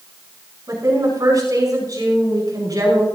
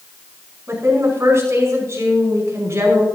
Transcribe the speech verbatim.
Within the first days of June, we can generally